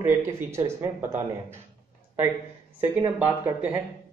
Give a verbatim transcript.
Rate के feature इसमें बताने हैं, राइट। सेकेंड अब बात करते हैं